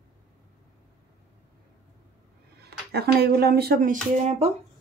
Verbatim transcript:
এখন এইগুলো আমি সব মিশিয়ে নেব।